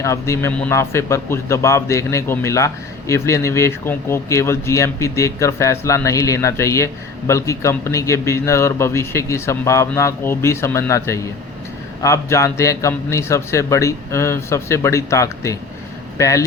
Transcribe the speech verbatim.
अवधि में मुनाफे पर कुछ दबाव देखने को मिला, इसलिए निवेशकों को केवल जीएमपी देखकर फैसला नहीं लेना चाहिए बल्कि कंपनी के बिजनेस और भविष्य की संभावना को भी समझना चाहिए। आप जानते हैं कंपनी सबसे बड़ी सबसे बड़ी ताकतें। पहली